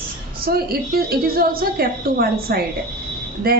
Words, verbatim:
So it is, it is also kept to one side. Then